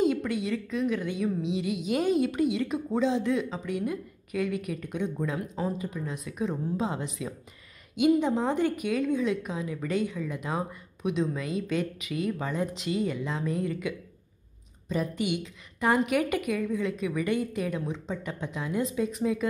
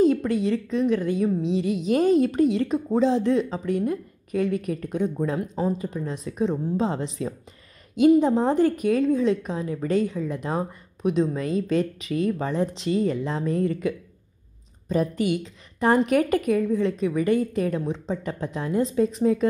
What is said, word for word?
இப்படி இருக்குங்கிறதையும் மீறி ஏன் இப்படி இருக்கக்கூடாது அப்படின்னு கேள்வி கேட்டுக்கிற குணம் ஆண்டர்பிரினர்ஸுக்கு ரொம்ப அவசியம். இந்த மாதிரி கேள்விகளுக்கான விடைகளில் தான் புதுமை, வெற்றி, வளர்ச்சி எல்லாமே இருக்குது. பிரதீக் தான் கேட்ட கேள்விகளுக்கு விடை தேட முற்பட்டப்ப தானே ஸ்பெக்ஸ் மேக்கர்